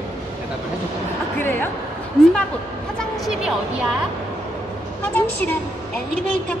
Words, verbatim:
대답을 해줬거든요. 아 그래요? 스마고 화장실이 어디야? 화장실은 엘리베이터